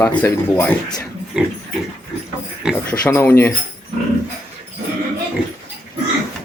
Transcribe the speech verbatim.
Так це відбувається. Так що, шановні